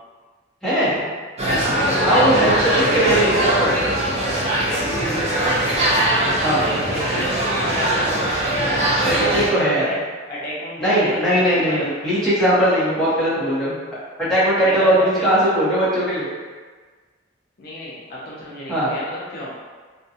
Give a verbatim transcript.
হ্যাঁ नहीं नहीं नहीं नहीं ब्लीच एग्जांपल नहीं बहुत गलत बोल रहे हो अटैक ऑन टाइटन और ब्लीच कहां से बोल रहे हो बच्चों के लिए नहीं नहीं अब तुम समझे नहीं क्या मतलब क्यों